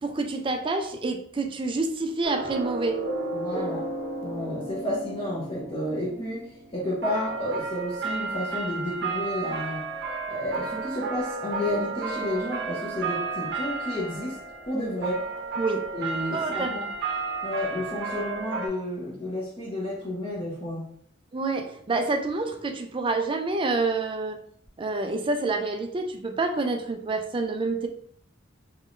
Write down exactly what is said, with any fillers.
pour que tu t'attaches et que tu justifies après le mauvais. Voilà. Voilà. C'est fascinant en fait. Et puis, quelque part, c'est aussi une façon de découvrir la, ce qui se passe en réalité chez les gens, parce que c'est des trucs qui existent pour de vrai. Oui. Et ça, ouais, le fonctionnement de, de l'esprit de l'être humain des fois. Ouais, bah ça te montre que tu pourras jamais, euh, euh, et ça c'est la réalité, tu peux pas connaître une personne, même tes